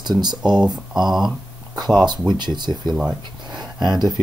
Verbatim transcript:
instance of our class widgets, if you like. And if you